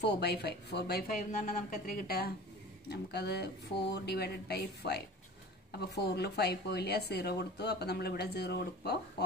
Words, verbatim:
Four by five four by five എന്ന് പറഞ്ഞാൽ നമുക്ക് എത്ര കിട്ടുക? നമുക്കത് ഫോർ ഡിവൈഡഡ് ബൈ ഫൈവ്. അപ്പോൾ ഫോറിൽ ഫൈവ് പോയില്ല, സീറോ കൊടുത്തു. അപ്പോൾ നമ്മളിവിടെ സീറോ കൊടുക്കുമ്പോൾ